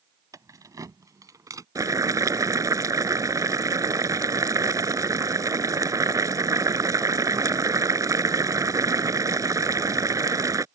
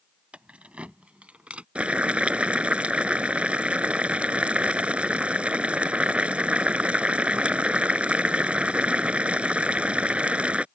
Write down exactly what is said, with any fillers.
(no speech)